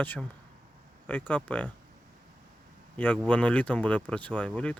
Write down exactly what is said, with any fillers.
Бачимо, хай капає. Як воно літом буде працювати, бо літом